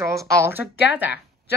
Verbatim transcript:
those all together.